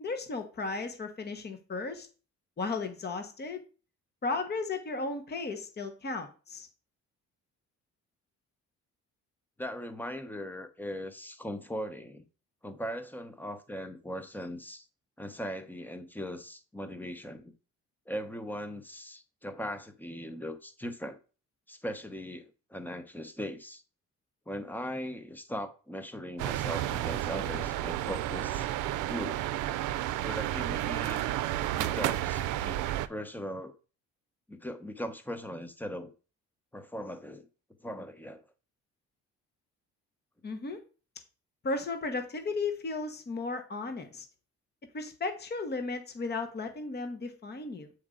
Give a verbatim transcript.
There's no prize for finishing first while exhausted. Progress at your own pace still counts. That reminder is comforting. Comparison often worsens anxiety and kills motivation. Everyone's capacity looks different, especially on anxious days. When I stop measuring myself against others and focus good, productivity becomes personal, beco- becomes personal instead of performative. Performative, yeah. Hmm. Personal productivity feels more honest. It respects your limits without letting them define you.